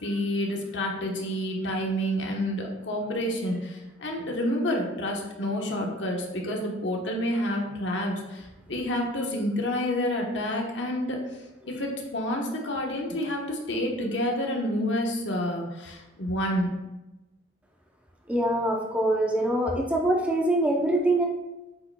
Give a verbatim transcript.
speed, strategy, timing, and cooperation. And remember, trust no shortcuts because the portal may have traps. We have to synchronize their attack, and if it spawns the guardians, we have to stay together and move as uh, one. Yeah, of course. You know, it's about facing everything